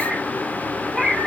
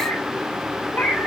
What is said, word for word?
(no speech)